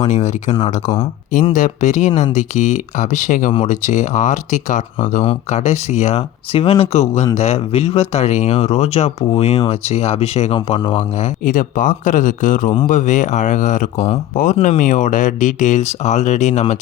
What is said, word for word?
மணி வரைக்கும் நடக்கும். இந்த பெரிய நந்திக்கு அபிஷேகம் முடிச்சு ஆர்த்தி காட்டினதும் கடைசியா சிவனுக்கு உகந்த வில்வத்தழையும் ரோஜா பூவையும் வச்சு அபிஷேகம் பண்ணுவாங்க. இதை பார்க்கறதுக்கு ரொம்பவே அழகா இருக்கும். பௌர்ணமியோட டீட்டெயில்ஸ் ஆல்ரெடி நம்ம